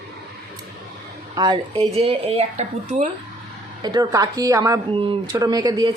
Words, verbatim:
আর এই যে এই একটা পুতুল, এটা ওর কাকি আমার ছোটো মেয়েকে দিয়েছে।